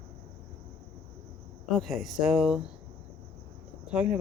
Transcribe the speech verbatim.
Okay, so talking